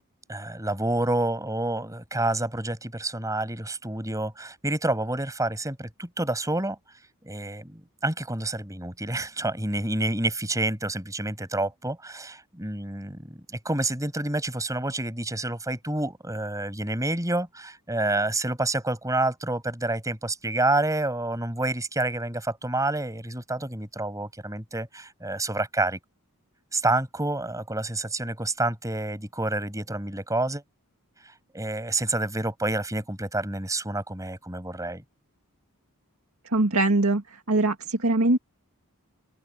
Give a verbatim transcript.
ehm, lavoro o, uhm, casa, progetti personali, lo studio, mi ritrovo a voler fare sempre tutto da solo, ehm, anche quando sarebbe inutile, cioè ine ine inefficiente o semplicemente troppo. Mhmm, è come se dentro di me ci fosse una voce che dice: "Se lo fai tu, ehm, viene meglio, ehm, se lo passi a qualcun altro perderai tempo a spiegare o non vuoi rischiare che venga fatto male", e il risultato è che mi trovo chiaramente, ehm, sovraccarico. Stanco, uhm, con la sensazione costante di correre dietro a mille cose, ehm, senza davvero poi alla fine completarne nessuna come come vorrei. Comprendo. Allora, sicuramente